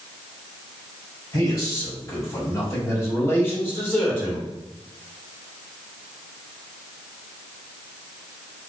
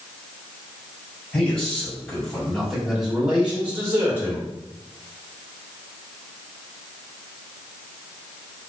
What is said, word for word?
He is so good for nothing that his relations desert him.